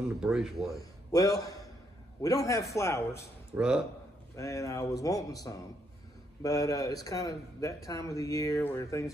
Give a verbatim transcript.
the breezeway? Well, we don't have flowers. Right. And I was wanting some, but uh, it's kind of that time of the year where things